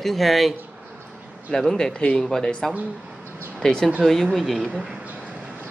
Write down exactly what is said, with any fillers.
Thứ hai là vấn đề thiền và đời sống. Thì xin thưa với quý vị đó,